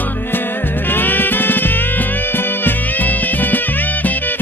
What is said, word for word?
(no speech)